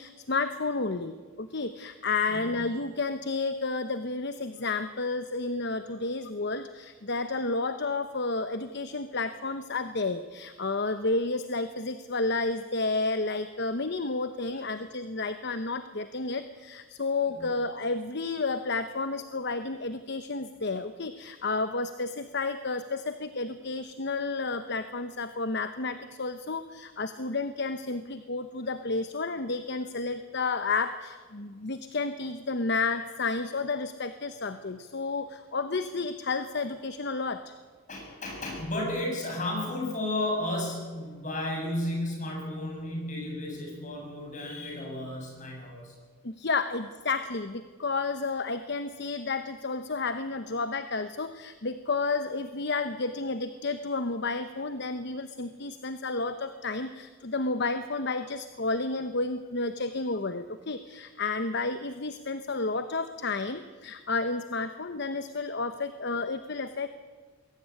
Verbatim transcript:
smartphone only. Okay, and uh, you can take uh, the various examples in uh, today's world, that a lot of uh, education platforms are there. Uh, various like physics wala is there, like uh, many more thing, uh, which is right now I'm not getting it. So uh, every uh, platform is providing educations there. Okay, uh, for specific uh, specific educational uh, platforms are for mathematics also. A student can simply go to the play store and they can select the app which can teach the math, science, or the respective subjects. So obviously it helps the education a lot. But it's harmful for us by using smartphone in daily basis for more than eight hours, nine hours. Yeah, exactly. Because uh, I can say that it's also having a drawback also. Because if we are getting addicted to a mobile phone, then we will simply spend a lot of time to the mobile phone by just scrolling and going uh, checking over it. Okay, and by if we spend a lot of time uh, in smartphone, then it will affect. Uh, it will affect